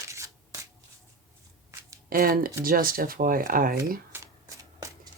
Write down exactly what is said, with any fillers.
And just F Y I,